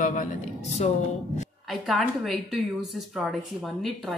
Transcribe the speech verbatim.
So I can't wait to use these products. Ivanni try